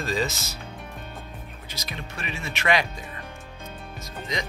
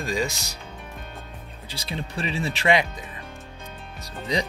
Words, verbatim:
this. We're just going to put it in the track there. So that